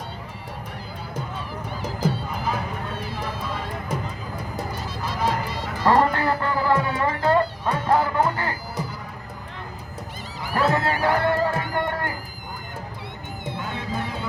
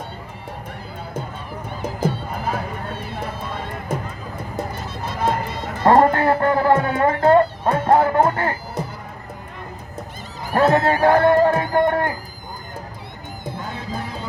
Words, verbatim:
बगुटी पहलवान यूनिट अंसार बगुटी जोड़ी